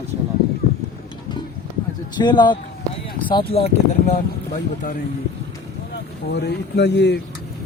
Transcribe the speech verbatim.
अच्छा छः लाख सात लाख के दरमियान भाई बता रहे हैं ये, और इतना ये